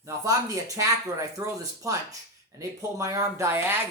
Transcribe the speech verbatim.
Now, if I'm the attacker and I throw this punch and they pull my arm diagonally,